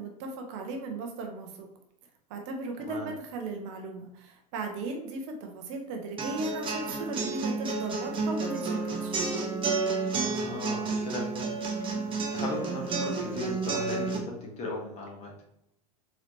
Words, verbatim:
متفق عليه من مصدر موثوق، واعتبره كده تمام. المدخل للمعلومة. بعدين ضيف التفاصيل تدريجيا عشان الصورة اللي بيها تفضل واضحة وما تتشتتش. آه كلام جميل. حابب إن أنا أشكرك كتير الصراحة، لأن استفدت كتير أوي من المعلومات.